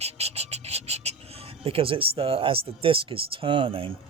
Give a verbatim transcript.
because it's the as the disc is turning,